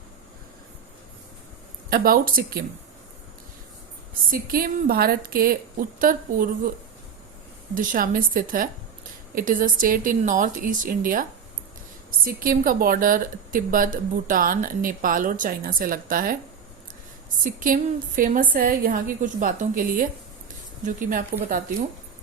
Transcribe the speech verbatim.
About Sikkim. Sikkim Bharat के उत्तर पूर्व दिशा में स्थित है। It is a state in north east India. Sikkim का बॉर्डर तिब्बत, भूटान, नेपाल और चाइना से लगता है। सिक्किम फेमस है यहाँ की कुछ बातों के लिए, जो कि मैं आपको बताती हूँ।